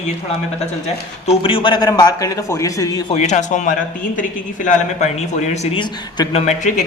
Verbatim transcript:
ये थोड़ा हमें पता चल जाए। तो ऊपरी ऊपर अगर हम बात कर ले तो फोरियर सीरीज फोरियर ट्रांसफॉर्म हमारा तीन तरीके की फिलहाल हमें पढ़नी है फोरियर सीरीज, ट्रिग्नोमेट्रिक,